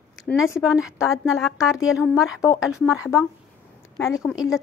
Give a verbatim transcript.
الناس اللي باغا يحطوا عندنا العقار ديالهم مرحبا والف مرحبا، ما عليكم الا